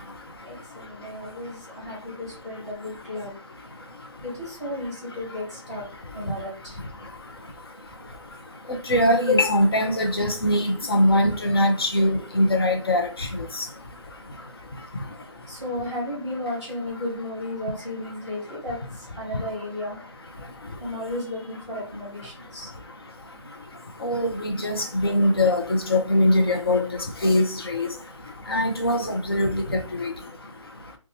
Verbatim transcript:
Exactly, I was happy to spread a book club. It is so easy to get stuck in a rut. It really is. Sometimes I just need someone to nudge you in the right directions. So, have you been watching any good movies or series lately? That's another area I'm always looking for recommendations. Oh, we just binged uh, this documentary about the space race, and it was absolutely captivating.